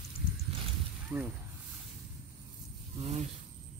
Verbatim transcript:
Nice.